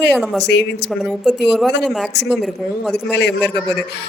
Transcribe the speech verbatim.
நம்ம சேவிங்ஸ் பண்ணது முப்பத்தி ஒரு ரூபா தானே மேக்ஸிமம் இருக்கும். அதுக்கு மேலே எவ்வளோ இருக்க போகுது?